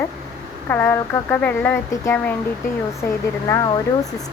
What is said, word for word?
കളകൾക്കൊക്കെ വെള്ളം എത്തിക്കാൻ വേണ്ടിയിട്ട് യൂസ് ചെയ്തിരുന്ന ഒരു സിസ്റ്റം